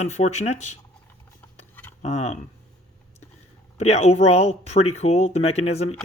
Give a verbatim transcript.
unfortunate. Um, but yeah, overall, pretty cool. The mechanism